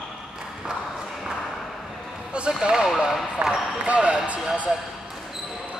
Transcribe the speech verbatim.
黑色九號兩發，飄拋兩次黑色。